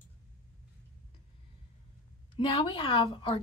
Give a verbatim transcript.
Now we have our